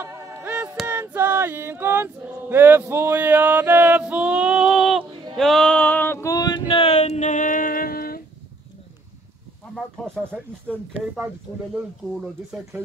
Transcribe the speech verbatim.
esenza inkonzo befuya befuya kunene. AmaXhosa ase-Eastern Cape andiculele iculo ndise